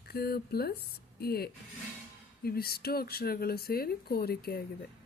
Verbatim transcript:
ಕ plus A ಇವಿಷ್ಟು ಅಕ್ಷರಗಳು ಸೇರಿ ಕೋರಿಕೆಯಾಗಿದೆ.